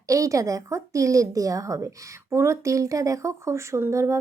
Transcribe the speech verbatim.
এইটা দেখো তিলের দেয়া হবে, পুরো তিলটা দেখো খুব সুন্দরভাবে